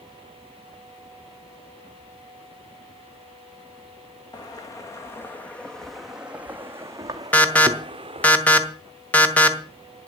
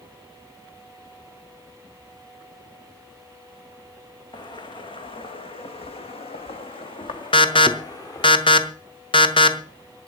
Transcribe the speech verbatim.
(no speech)